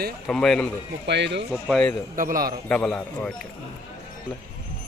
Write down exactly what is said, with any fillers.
తొంభై ఎనిమిది ముప్పై ఐదు ముప్పై ఐదు డబల్ ఆరు డబల్ ఆరు ఓకే